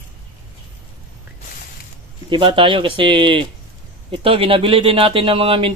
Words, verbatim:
Diba tayo kasi ito ginabili din natin ng mga